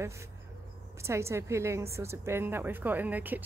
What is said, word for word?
potato peeling sort of bin that we've got in the kitchen.